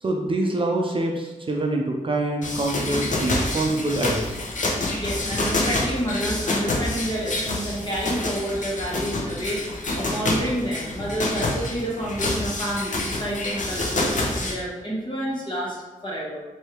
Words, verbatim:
So these love shapes children into kind, conscious, and responsible adults. Yes, and respecting mothers, understanding their lessons, and carrying forward their values in the way of honoring them. Mothers are truly the foundation of family, society, and culture, and their influence lasts forever.